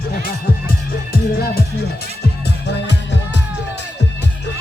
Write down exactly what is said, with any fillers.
มีเวลาหมดเลย